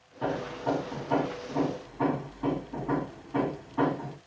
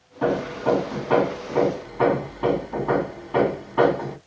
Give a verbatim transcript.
(no speech)